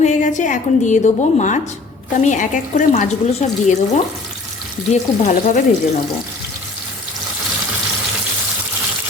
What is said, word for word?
হয়ে গেছে। এখন দিয়ে দেবো মাছ। তো আমি এক এক করে মাছগুলো সব দিয়ে দেবো, দিয়ে খুব ভালোভাবে ভেজে নেবো।